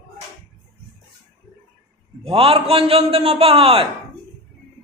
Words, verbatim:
ভর কোন যন্ত্রে মাপা হয়?